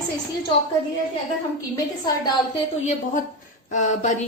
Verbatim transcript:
इसलिए चॉप कर लिया कि अगर हम कीमे के साथ डालते हैं तो ये बहुत बारीक